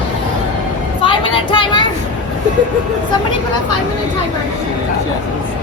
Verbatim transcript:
Five minute timer. Somebody put a five minute timer.